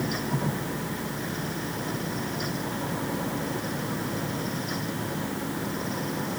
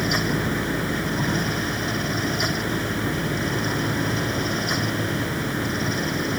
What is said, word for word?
(no speech)